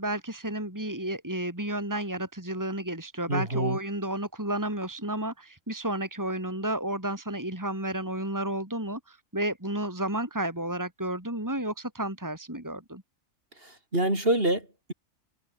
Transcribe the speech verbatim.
belki senin bir, eee, bir yönden yaratıcılığını geliştiriyor. Hı Belki o hı. oyunda onu kullanamıyorsun ama bir sonraki oyununda oradan sana ilham veren oyunlar oldu mu ve bunu zaman kaybı olarak gördün mü yoksa tam tersi mi gördün? Yani şöyle